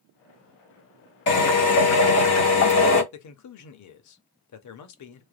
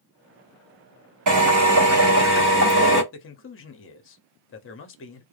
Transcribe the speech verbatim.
The conclusion is that there must be